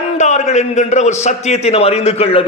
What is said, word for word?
கண்டார்கள் என்கின்ற ஒரு சத்தியத்தை நாம் அறிந்து கொள்ள